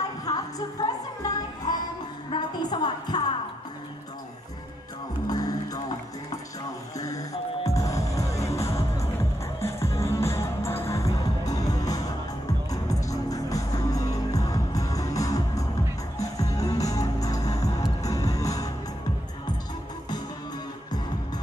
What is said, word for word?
ครับto President and ราตรีสวัสดิ์ค่ะ